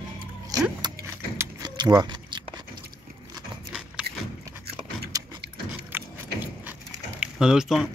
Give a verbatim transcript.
वाह, दोस्तों